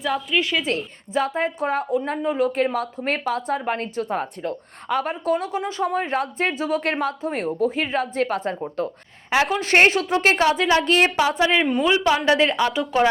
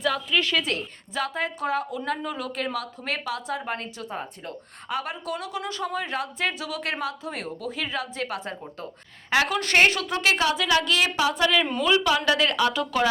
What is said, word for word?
যাত্রী সেজে যাতায়াত করা অন্যান্য লোকের মাধ্যমে পাচার বাণিজ্য চালাচ্ছিল। আবার কোনো কোনো সময় রাজ্যের যুবকের মাধ্যমেও বহির রাজ্যে পাচার করত। এখন সেই সূত্রকে কাজে লাগিয়ে পাচারের মূল পাণ্ডাদের আটক করা